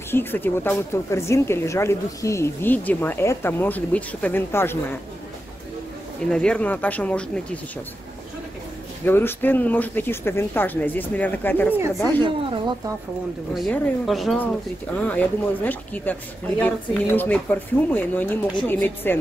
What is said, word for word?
Духи, кстати, вот там вот в корзинке лежали духи. Видимо, это может быть что-то винтажное. И, наверное, Наташа может найти сейчас. Говорю, что ты может найти что-то винтажное. Здесь, наверное, какая-то распродажа. Яра, Латафа, вон, а Яра, пожалуйста. А, я думала, знаешь, какие-то ненужные парфюмы, но они могут иметь цену.